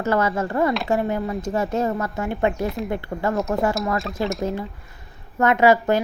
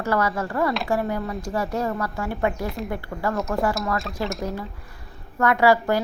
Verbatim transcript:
అట్లా వదలరు. అందుకని మేము మంచిగా అయితే మొత్తం అన్ని పట్టేసి పెట్టుకుంటాం. ఒక్కోసారి మోటార్ చెడిపోయినా వాటర్ రాకపోయినా